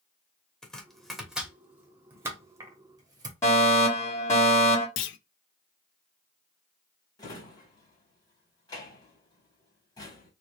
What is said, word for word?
(no speech)